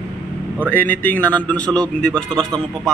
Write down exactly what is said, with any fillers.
or anything na nandun sa loob, hindi basta-basta mapapasok.